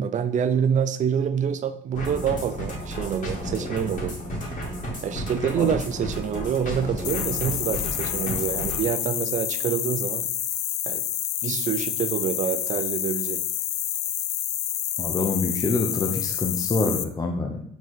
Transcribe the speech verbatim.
Ben diğerlerinden sıyrılırım diyorsan burada daha fazla şeyin oluyor, seçeneğin oluyor. Ya şirketlerin de daha çok seçeneği oluyor, ona da katılıyorum da senin de daha çok seçeneğin oluyor. Yani bir yerden mesela çıkarıldığın zaman yani bir sürü şirket oluyor daha tercih edebileceğin. Abi ama büyük şehirde de trafik sıkıntısı var bir de kanka.